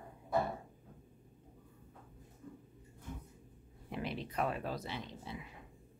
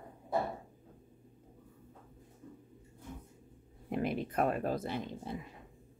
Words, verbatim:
And maybe color those in even.